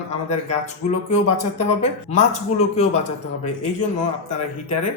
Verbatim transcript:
আমাদের গাছগুলোকেও বাঁচাতে হবে, মাছগুলোকেও বাঁচাতে হবে। এই জন্য আপনারা হিটারে